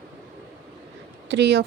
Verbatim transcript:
three of